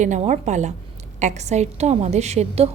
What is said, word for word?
নেওয়ার পালা। এক সাইড তো আমাদের সেদ্ধ